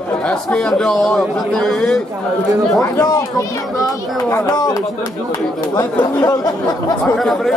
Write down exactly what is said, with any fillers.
Hezky, Jardo, dobře ty. Pojď do, kopnu dám, ty vole. Jardo, to je první velký.